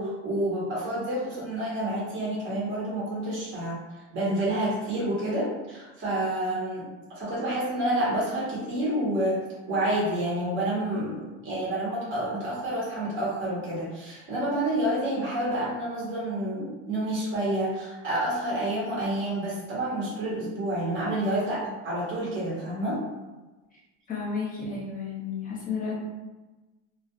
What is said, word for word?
وببقى فاضية، خصوصا ان انا جامعتي يعني كمان برضو ما كنتش بنزلها كتير وكده. ف... فكنت بحس ان انا لا بسهر كتير و... وعادي يعني، وبنام يعني بنام مت- متأخر واصحى متأخر وكده. انما بعد الجواز يعني بحاول بقى ان انا انظم نومي شوية، اسهر ايام وايام، بس طبعا مش طول الاسبوع يعني. انا قبل الجواز لا على طول كده، فاهمة؟ فهماكي، ايوه، يعني حاسه ان الوقت